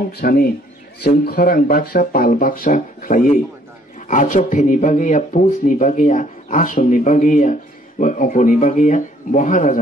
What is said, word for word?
sani sengkorang baksa pal baksa khlai achok theni bagaya pus ni bagaya ason ni bagaya okoni bagaya maharaja